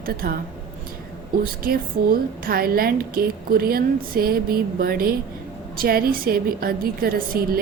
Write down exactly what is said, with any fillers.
तथा उसके फूल थाईलैंड के कुरियन से भी बड़े, चेरी से भी अधिक रसीले